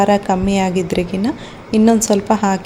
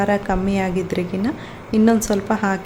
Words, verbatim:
ಖಾರ ಕಮ್ಮಿ ಆಗಿದ್ರಿಗಿನ ಇನ್ನೊಂದು ಸ್ವಲ್ಪ ಹಾಕಿ